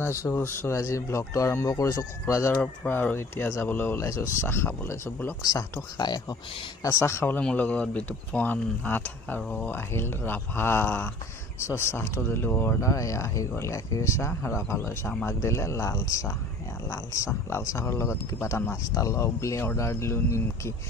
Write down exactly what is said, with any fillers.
so আজি ব্লগটো আৰম্ভ কৰিছোঁ কোকৰাঝাৰৰ পৰা আৰু এতিয়া যাবলৈ ওলাইছোঁ চাহ খাবলৈ ওলাইছোঁ ব্লগ চাহটো খাই আহোঁ আৰু চাহ খাবলৈ মোৰ লগত বিতুপন নাথ আৰু আহিল ৰাভা চ' চাহটো দিলোঁ অৰ্ডাৰ এয়া আহি গ'ল গাখীৰ চাহ ৰাভা লৈছে আমাক দিলে লাল চাহ এয়া লাল চাহ লাল চাহৰ লগত কিবা এটা নাস্তা লওঁ বুলি অৰ্ডাৰ দিলোঁ নিমকি